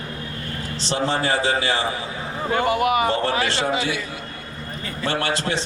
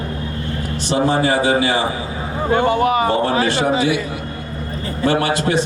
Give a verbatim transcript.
सन्मान्य आदरणीय बावन मेश्राम जी, मैं मंच पे